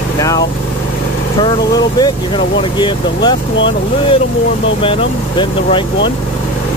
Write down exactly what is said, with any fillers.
Now, turn a little bit. You're going to want to give the left one a little more momentum than the right one.